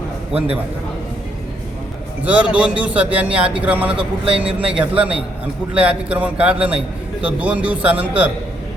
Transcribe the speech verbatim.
वंदे मातरम. जर दोन दिवसात यांनी अतिक्रमणाचा कुठलाही निर्णय घेतला नाही आणि कुठलाही अतिक्रमण काढलं नाही तर दोन दिवसानंतर